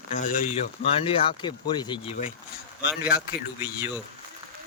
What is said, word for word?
જોઈ લો માંડવી આખી પૂરી થઈ ગઈ ભાઈ, માંડવી આખી ડૂબી ગઈ.